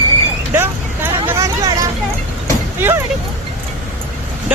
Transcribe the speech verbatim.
അയ്യോ